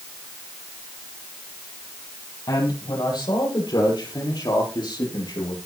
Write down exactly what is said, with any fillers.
And when I saw the judge finish off his signature with